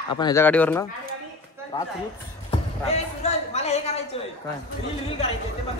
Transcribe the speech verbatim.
आपण ह्याच्या गाडीवरनं काय